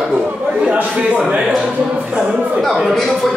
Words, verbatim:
Não, pra mim não foi